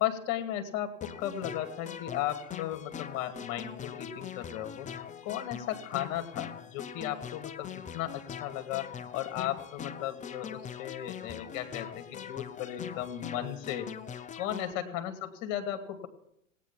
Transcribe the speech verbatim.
First time ऐसा आपको कब लगा था कि आप अ, मतलब मा माइंडफुल ईटिंग कर रहे हो? कौन ऐसा खाना था जो कि आपको मतलब इतना अच्छा लगा और आप मतलब उसपे अ, क्या कहते हैं कि टूट पड़े एकदम मन से? कौन ऐसा खाना सबसे ज़्यादा आपको प